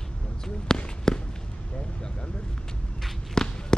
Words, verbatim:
One, two. Okay, got under.